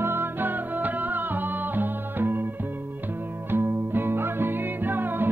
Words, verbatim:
(no speech)